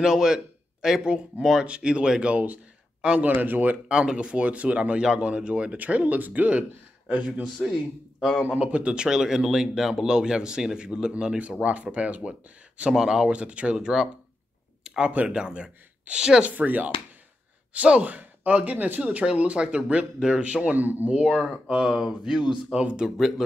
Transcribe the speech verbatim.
You know what? April, March, either way it goes, I'm going to enjoy it. I'm looking forward to it. I know y'all going to enjoy it. The trailer looks good. As you can see, um, I'm going to put the trailer in the link down below if you haven't seen it. If you've been living underneath a rock for the past, what, some odd hours that the trailer dropped, I'll put it down there just for y'all. So, uh, getting into the trailer, looks like the they're showing more uh, views of the Riddler